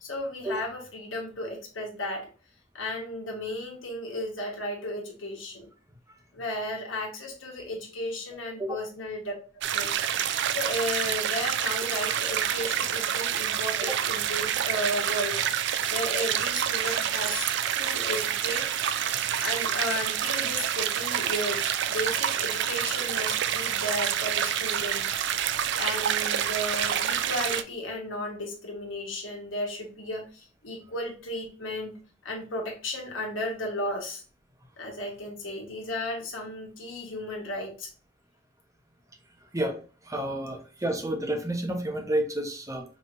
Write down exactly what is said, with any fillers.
So we have a freedom to express that. And the main thing is that right to education, where access to the education and personal development. So uh, there now right to education is so important in this uh, world, where every student has to educate and uh, until his fourteen years. Basic education must be there for the students. And uh, equality and non-discrimination, there should be a equal treatment and protection under the laws, as I can say. These are some key human rights. Yeah. Uh, yeah. So the definition of human rights is uh,